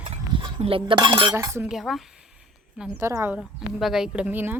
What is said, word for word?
म्हणलं एकदा भांडे घासून घ्यावा नंतर आवरा. आणि बघा इकडं मी ना